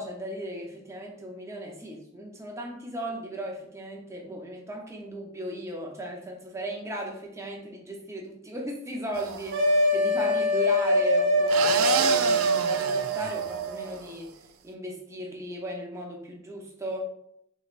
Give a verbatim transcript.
C'è da dire che effettivamente un milione, sì, sono tanti soldi, però effettivamente boh, mi metto anche in dubbio io, cioè nel senso sarei in grado effettivamente di gestire tutti questi soldi e di farli durare o comunque di farli portare o quantomeno di investirli poi nel modo più giusto.